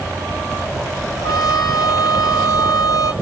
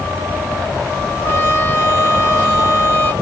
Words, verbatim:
(no speech)